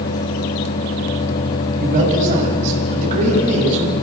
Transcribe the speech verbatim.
He rubbed his eyes. The green leaves